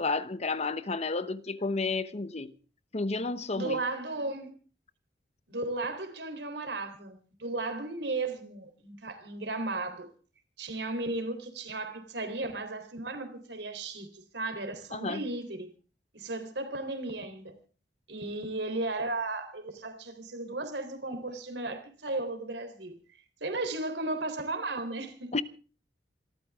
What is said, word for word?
lá encramado de canela do que comer fundi. Fundi eu não sou do muito. Lado, do lado de onde eu morava, do lado mesmo, em, em Gramado, tinha um menino que tinha uma pizzaria, mas assim, não era uma pizzaria chique, sabe? Era só um uhum. delivery. Isso antes da pandemia ainda. E ele era, ele já tinha vencido duas vezes o concurso de melhor pizzaiolo do Brasil. Você imagina como eu passava mal, né?